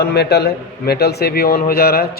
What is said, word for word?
Non metal है, metal से भी ऑन हो जा रहा है।